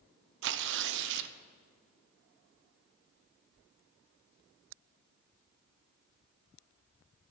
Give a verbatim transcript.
(no speech)